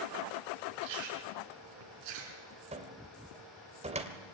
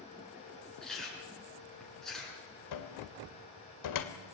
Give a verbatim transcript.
(no speech)